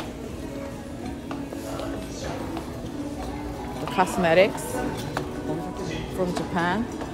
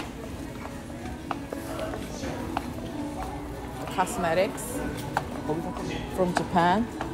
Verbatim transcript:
Cosmetics from Japan.